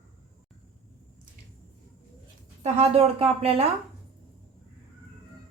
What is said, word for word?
तर हा दोडका आपल्याला